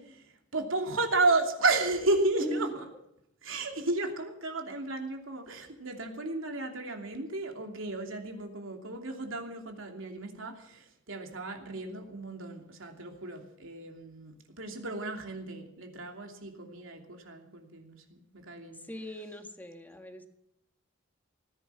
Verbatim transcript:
pues pon J dos. y, yo, y yo como que J, en plan, yo como, ¿me estás poniendo aleatoriamente o qué? O sea, tipo, como, ¿cómo que J uno y J dos? Mira, yo me estaba, tía, me estaba riendo un montón, o sea, te lo juro. Eh, pero es súper buena gente, le traigo así comida y cosas, porque no sé, me cae bien. Sí, no sé, a ver, es...